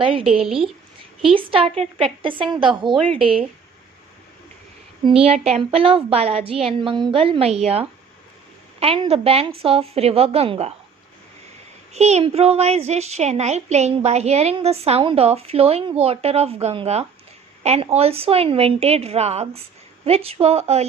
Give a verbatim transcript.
apple daily. He started practicing the whole day near temple of Balaji and Mangal Maiya and the banks of river Ganga. He improvised his Shehnai playing by hearing the sound of flowing water of Ganga and also invented rags which were early